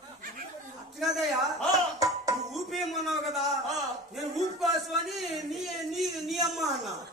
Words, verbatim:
అట్టిగాదయ్యా నువ్వు ఊపేయమన్నావు కదా, నేను ఊపు కాసు అని నీ నీ నీ అమ్మ అన్నా.